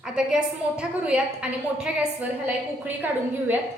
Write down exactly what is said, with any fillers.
आता गॅस मोठा करूयात आणि मोठ्या गॅसवर ह्याला एक उकळी काढून घेऊयात.